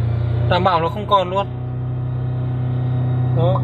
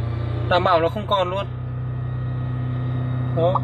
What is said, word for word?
Đảm bảo nó không còn luôn. Đó.